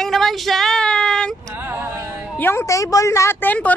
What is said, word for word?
Hi naman siya! Yung table natin,